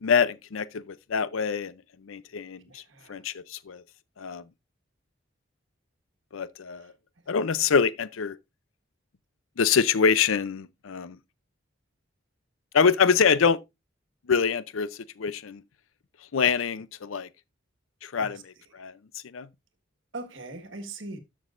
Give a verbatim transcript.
met and connected with that way and, and maintained friendships with. Um, but uh, I don't necessarily enter the situation. Um, I would I would say I don't really enter a situation planning to like try I to make see. friends. You know. Okay, I see.